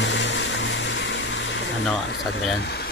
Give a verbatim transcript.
ano, sa ganyan.